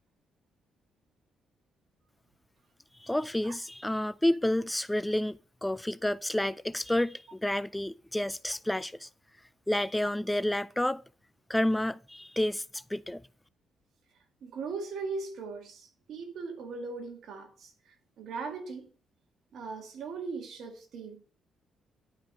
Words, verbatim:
Coffees, uh, people swirling coffee cups like expert gravity just splashes. Latte on their laptop, karma tastes bitter. Grocery stores, people overloading carts. Gravity uh, slowly shifts the